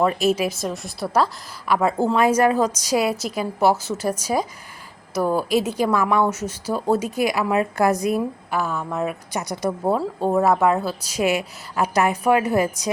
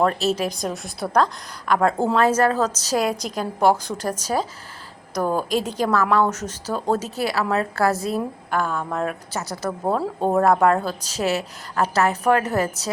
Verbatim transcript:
और এই টাইপসের অসুস্থতা। আবার উমাইজার হচ্ছে চিকেন পক্স উঠেছে, তো এদিকে মামা অসুস্থ, ওদিকে আমার কাজিন আমার চাচাতো বোন ওর আবার হচ্ছে টাইফয়েড হয়েছে।